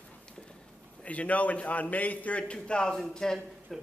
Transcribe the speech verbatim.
As you know, on May third, two thousand ten, the